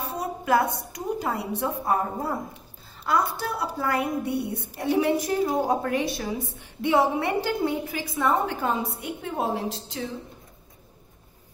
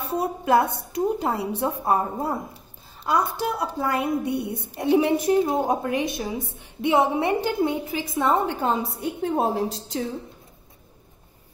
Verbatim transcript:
four plus two times of R one. After applying these elementary row operations, the augmented matrix now becomes equivalent to